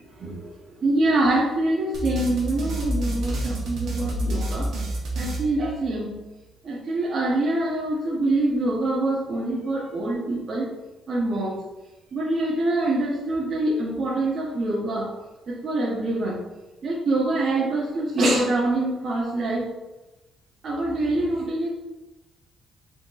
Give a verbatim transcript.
Yeah, I feel the same. You know, you were talking about yoga. I feel the same. Actually, earlier I also believed yoga was only for old people or monks. But later I understood the importance of yoga is for everyone. Like yoga helps us to slow down in fast life. Our daily routine is